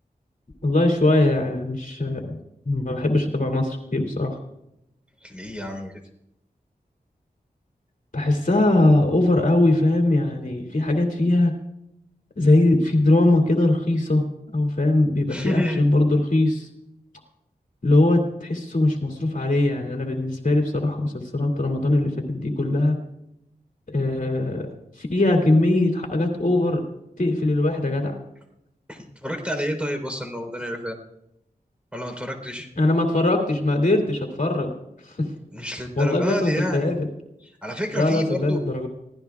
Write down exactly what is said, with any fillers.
والله شوية يعني مش ما بحبش أتابع مصر كتير بصراحة. ليه يا عم كده؟ بحسها أوفر قوي، فاهم؟ يعني في حاجات فيها زي في دراما كده رخيصة، أو فاهم بيبقى في أكشن برضه رخيص، اللي هو تحسه مش مصروف عليه. يعني أنا بالنسبة لي بصراحة مسلسلات رمضان اللي فاتت دي كلها آه، فيها كمية حاجات أوفر تقفل الواحد يا جدع. اتفرجت على ايه طيب اصلا رمضان اللي فات؟ ولا ما اتفرجتش؟ أنا ما اتفرجتش، ما قدرتش أتفرج. مش والله للدرجه بجد دي ما كنت يعني. قادر. على فكره لا لا، في صدقني برضو الدرجة.